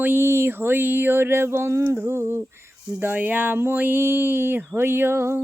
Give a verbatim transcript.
মই হইও রে বন্ধু দয়াময়ী হইও।